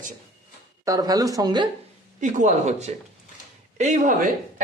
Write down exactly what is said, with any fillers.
তার ভ্যালুর সঙ্গে ইকুয়াল হচ্ছে। এইভাবে